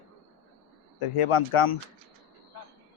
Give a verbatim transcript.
तर हे बांधकाम